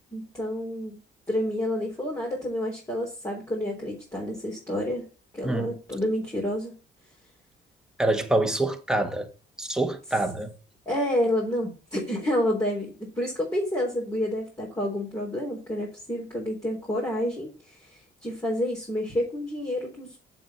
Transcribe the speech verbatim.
Então, pra mim, ela nem falou nada também. Eu acho que ela sabe que eu não ia acreditar nessa história, que ela é Hum. toda mentirosa. Cara de pau e surtada. Surtada. É, ela não. Ela deve. Por isso que eu pensei, essa guria deve estar com algum problema, porque não é possível que alguém tenha coragem de fazer isso, mexer com o dinheiro dos